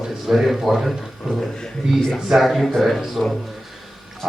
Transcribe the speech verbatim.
It's very important to be exactly correct. So